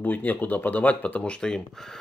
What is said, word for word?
будет некуда подавать, потому что им